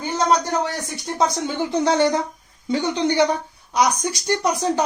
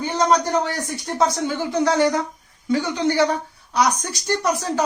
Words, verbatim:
వీళ్ళ మధ్యన పోయే సిక్స్టీ పర్సెంట్ మిగులుతుందా లేదా? మిగులుతుంది కదా. ఆ సిక్స్టీ పర్సెంట్